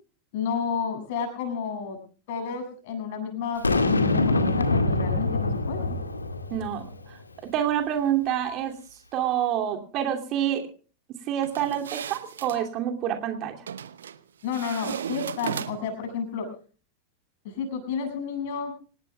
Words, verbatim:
no sea como todos en una misma posición económica que, pues, realmente no se puede, ¿no? No. Tengo una pregunta, esto, pero sí, ¿sí están las becas o es como pura pantalla? No, no, no, sí están. O sea, por ejemplo, si tú tienes un niño